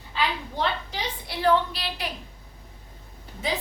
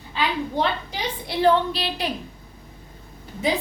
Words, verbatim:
And what is elongating? This